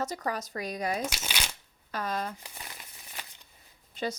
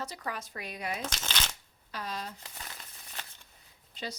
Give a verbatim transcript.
How's a cross for you guys? Uh, just